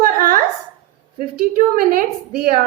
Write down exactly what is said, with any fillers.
For us, fifty-two minutes they are